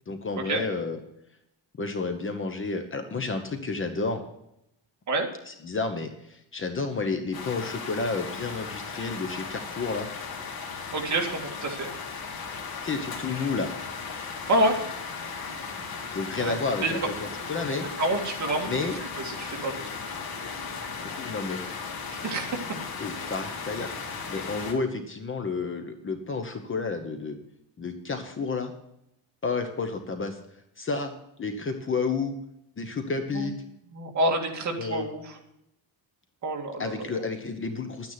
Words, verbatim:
Donc en vrai, OK. heu, moi j'aurais bien mangé, heu alors moi j'ai un truc que j'adore, Ouais. c'est bizarre, mais j'adore moi les les pains au chocolat, heu, bien industriels de chez Carrefour là. OK, je comprends tout à fait. Tu sais les trucs tout mous là? Ouais, ouais. Donc rien à voir avec Mais la par café au chocolat, mais par contre, tu peux vraiment te tromper mais si tu fais pas attention. Non mais faut faut arrêter ta gueule. Mais en gros effectivement le le le pain au chocolat là de de de Carrefour là, ah ouais je pense j'en tabasse. Ça, les crêpes Waouh, des Chocapic Oh les crêpes heu Waouh. Oh là là Avec là le là. avec les les boules croustillantes